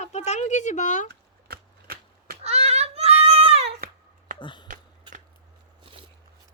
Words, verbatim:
아빠 당기지 마.